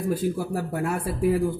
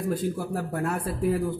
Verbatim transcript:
इस मशीन को अपना बना सकते हैं दोस्तों।